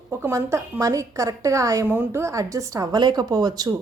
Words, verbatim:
ఒక month money కరెక్ట్గా ఆ అమౌంట్ అడ్జస్ట్ అవ్వలేకపోవచ్చు.